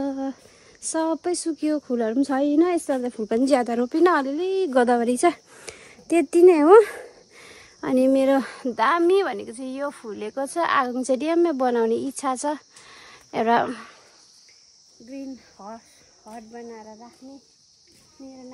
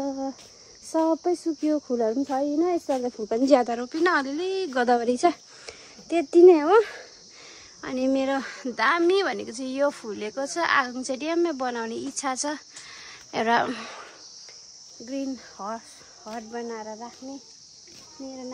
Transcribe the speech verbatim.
सबै सुक्यो, फुलहरू पनि छैन। यसो फुल पनि ज्यादा रोपेन, अलिअलि गोदावरी छ, त्यति नै हो। अनि मेरो दामी भनेको चाहिँ यो फुलेको छ, आँगनचेटीमै बनाउने इच्छा छ। एउटा ग्रिन हट हट बनाएर राख्ने मेरो